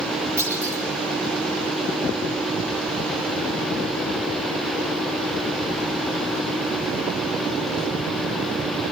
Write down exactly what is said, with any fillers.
(no speech)